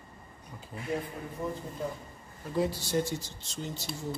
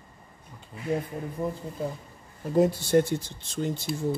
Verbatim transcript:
Okay. Then for the voltmeter, we're going to set it to twenty volts.